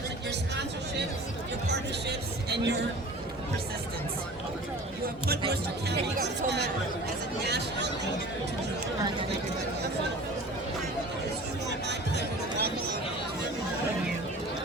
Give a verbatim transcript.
Your sponsorships, your partnerships, and your persistence. You have put Worcester County on the map as a national leader to the